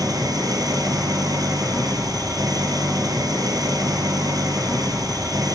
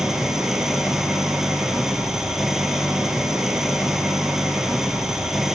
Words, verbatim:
(no speech)